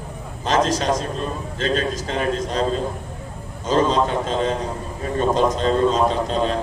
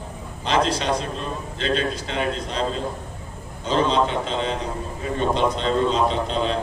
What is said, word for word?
ಮಾಜಿ ಶಾಸಕರು J K Krishnareddy ಸಾಹೇಬರು ಅವರು ಮಾತಾಡ್ತಾರೆ, ನಮ್ಮ ವೇಣುಗೋಪಾಲ್ ಸಾಹೇಬರು ಮಾತಾಡ್ತಾರೆ.